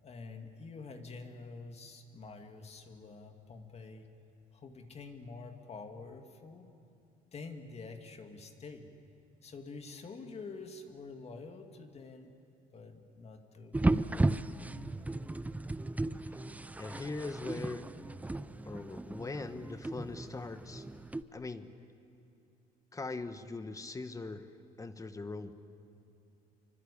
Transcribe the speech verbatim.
And you had generals Marius Sulla, Pompey, who became more powerful than the actual state. So their soldiers were loyal to them, but not to. And here's where, or when, the fun starts. I mean, Caius Julius Caesar enters the room.